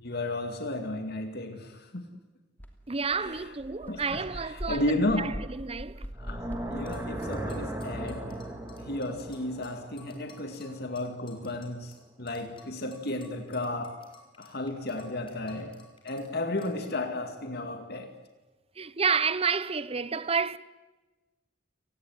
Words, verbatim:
You are also annoying, I think. Yeah, me too. I am also And on the you know, that feeling line. uh, you know, if someone is mad, he or she is asking one hundred questions about coupons, like सबके अंदर का Hulk जाग जाता है, and everyone start asking about that. Yeah, and my favorite, the person